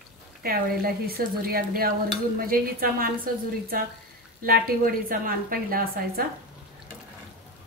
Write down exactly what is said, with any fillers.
त्यावेळेला ही सजुरी अगदी आवर्जून, म्हणजे हिचा मान सजुरीचा लाटी वडीचा मान पहिला असायचा.